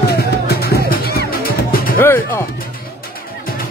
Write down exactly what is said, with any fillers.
Hey, ah.